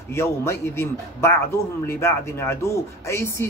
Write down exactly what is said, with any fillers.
यौमइज़िन बाअदुहुम लिबाअदिन अदू, ऐसी